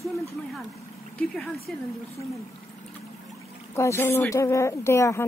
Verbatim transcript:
Swim into my hand. Keep your hand still and we'll swim in. Guys, I know they're, they are